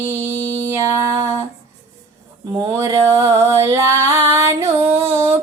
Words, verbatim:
મોરલાનું